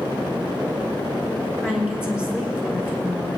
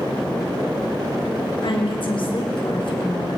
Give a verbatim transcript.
Try and get some sleep for a few more.